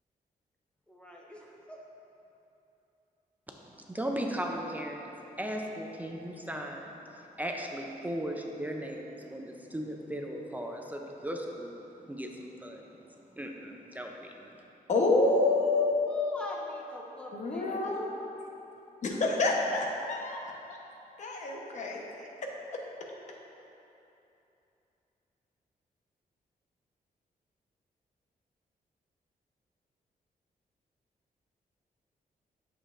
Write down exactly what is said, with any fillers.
Don't be calling parents asking can you sign, actually forge their names on the student federal card so that your school can get some funds. Mm-mm, don't be. Oh, I need to look now. That is crazy.